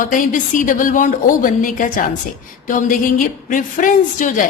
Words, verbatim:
और कहीं पे सी डबल बॉन्ड ओ बनने का चांस है, तो हम देखेंगे प्रेफरेंस जो